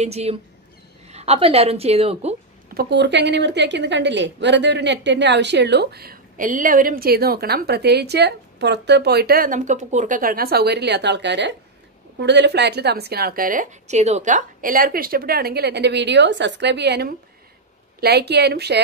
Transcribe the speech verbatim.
ചെയ്യും. അപ്പൊ എല്ലാവരും ചെയ്തു നോക്കൂ. അപ്പൊ കൂർക്ക എങ്ങനെ വൃത്തിയാക്കിയെന്ന് കണ്ടില്ലേ? വെറുതെ ഒരു നെറ്റിന്റെ ആവശ്യമുള്ളൂ. എല്ലാവരും ചെയ്തു നോക്കണം. പ്രത്യേകിച്ച് പുറത്ത് പോയിട്ട് നമുക്ക് കൂർക്ക കഴുകാൻ സൗകര്യമില്ലാത്ത ആൾക്കാര്, കൂടുതൽ ഫ്ലാറ്റിൽ താമസിക്കുന്ന ആൾക്കാര് ചെയ്തു നോക്കുക. എല്ലാവർക്കും ഇഷ്ടപ്പെടുകയാണെങ്കിൽ എന്റെ വീഡിയോ സബ്സ്ക്രൈബ് ചെയ്യാനും ലൈക്ക് ചെയ്യാനും ഷെയർ